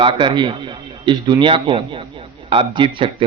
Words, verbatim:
पाकर ही इस दुनिया को आप जीत सकते